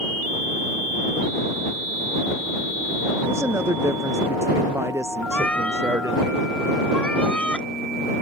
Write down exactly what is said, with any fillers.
There's another difference between Midas and Chip and Sheridan.